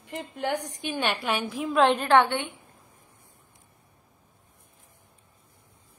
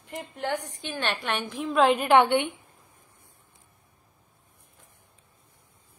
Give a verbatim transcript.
फिर प्लस इसकी नेकलाइन भी एम्ब्रॉयडर्ड आ गई।